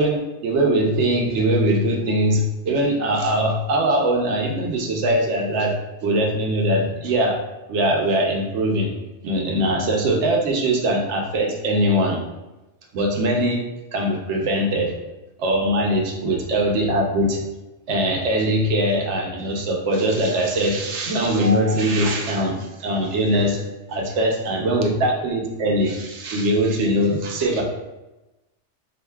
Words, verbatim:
the way we think, the way we do things, even our, our, our own, uh, even the society at large, will definitely know that yeah, we are we are improving in, in ourselves. So health issues can affect anyone, but many can be prevented or managed with healthy habits and early care and you know support. Just like I said, when we notice this um, um, illness at first, and when we tackle it early, we'll be able to you know save